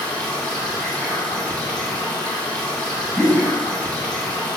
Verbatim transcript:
(no speech)